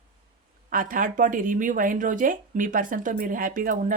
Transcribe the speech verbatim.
ఆ third party remove అయిన రోజే మీ పర్సన్తో మీరు హ్యాపీగా ఉన్నారు